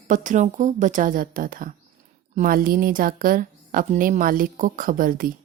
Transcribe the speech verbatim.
पत्थरों को बचा जाता था। माली ने जाकर अपने मालिक को खबर दी।